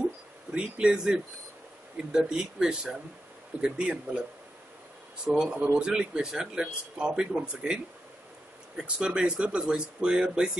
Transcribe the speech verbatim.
replace it in that equation to get the envelope. So our original equation, let's copy it once again. X square by a square plus y square by c